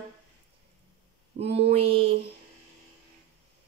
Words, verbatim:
muy